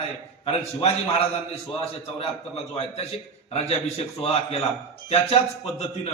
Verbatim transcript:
आहे, कारण शिवाजी महाराजांनी सोळाशे चौऱ्याहत्तर ला जो ऐतिहासिक राज्याभिषेक सोहळा केला त्याच्याच पद्धतीनं